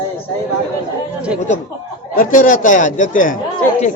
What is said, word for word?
वो तो करते रहता है, देखते हैं। ठीक ठीक।